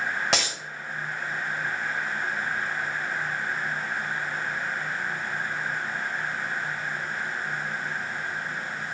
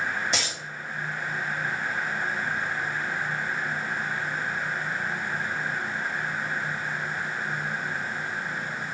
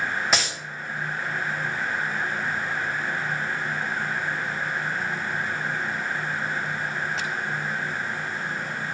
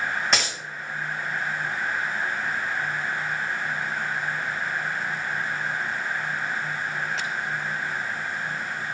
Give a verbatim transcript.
(no speech)